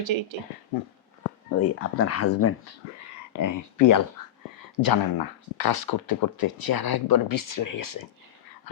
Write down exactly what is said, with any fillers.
ওই আপনার হাজবেন্ড পিয়াল জানেন না, কাজ করতে করতে চেহারা একবার বিশ্রী হয়ে গেছে।